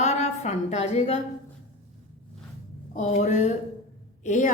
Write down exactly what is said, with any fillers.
ਸਾਰਾ ਫਰੰਟ ਆ ਜਾਏਗਾ ਔਰ ਇਹ